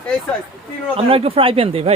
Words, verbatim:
আমরা একটু fry pan দিই ভাই।